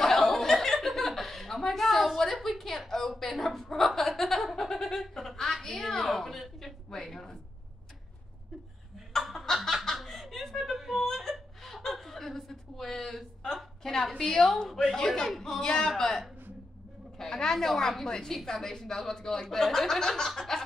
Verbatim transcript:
Oh my gosh. So what if we can't open a product? I am. You can open it? Wait, hold on. You just had to pull it. It was a twist. Can I feel? Wait, you can. Yeah, but. Okay. I gotta know so where I'm putting cheap foundation. I was about to go like that.